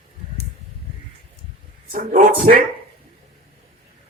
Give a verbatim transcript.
संजोग से